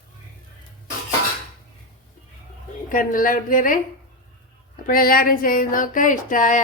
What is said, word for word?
കണ്ണെല്ലാം കൂട്ടുകാരെ. അപ്പോൾ എല്ലാവരും ചെയ്ത് നോക്കുക. ഇഷ്ടമായ